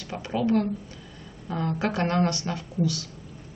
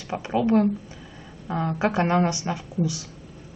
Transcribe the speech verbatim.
Попробуем, как она у нас на вкус.